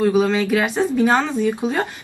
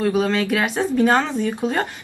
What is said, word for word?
uygulamaya girerseniz binanız yıkılıyor.